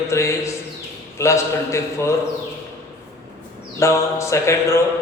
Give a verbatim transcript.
three plus twenty-four. Now second row